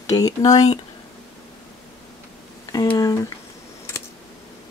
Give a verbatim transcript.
date night, and